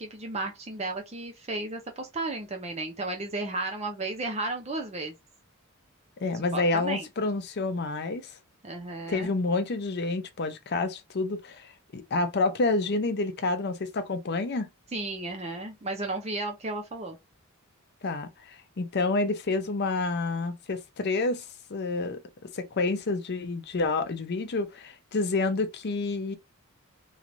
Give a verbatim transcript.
equipe de marketing dela que fez essa postagem também, né? Então eles erraram uma vez e erraram duas vezes, É, mas aí ela não se supostamente. pronunciou mais. Teve Aham. um monte de gente, podcast, tudo. E a própria Gina Indelicada, não sei se tu acompanha. Sim, aham. Mas eu não vi o que ela falou. Tá. Então ele fez uma, fez três eh, sequências de, de, au- de vídeo dizendo que